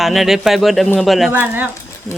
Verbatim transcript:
อันนั้นได้ไปเบิดเมืองเบิดแล้วบ้านแล้ว